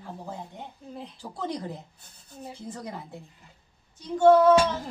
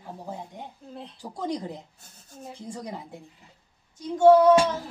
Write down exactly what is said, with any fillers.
다 먹어야 돼. 네. 조건이 그래. 네. 빈속에는 안 되니까. 찐 거.